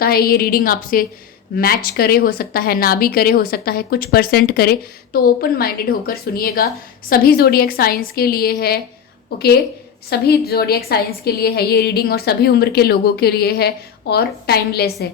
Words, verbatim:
है ये रीडिंग आपसे मैच करे, हो सकता है ना भी करे, हो सकता है कुछ परसेंट करे, तो ओपन माइंडेड होकर सुनिएगा। सभी ज़ोडिएक साइंस के लिए है, ओके, सभी ज़ोडिएक साइंस के लिए है ये रीडिंग और सभी उम्र के लोगों के लिए है और टाइमलेस है।